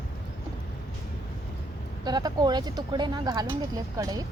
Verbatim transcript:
तर आता कोळ्याचे तुकडे ना घालून घेतलेत कढईत.